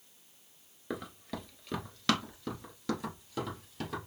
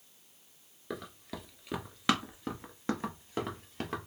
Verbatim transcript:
(no speech)